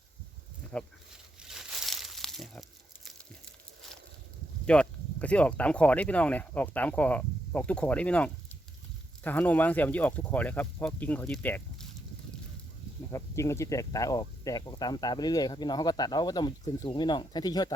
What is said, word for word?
นะครับนี่ครับยอดก็ที่ออกตามคอได้พี่น้องเนี่ยออกตามคอออกทุกคอได้พี่น้องถ้าฮันโนมาเสียมันจะออกทุกคอเลยครับเพราะกิ่งเขาจะแตกนะครับกิ่งเขาจะแตกตาออกแตกออกตามตาไปเรื่อยๆครับพี่น้องเขาก็ตัดเอาว่าต้องขึ้นสูงพี่น้องทั้งที่เขา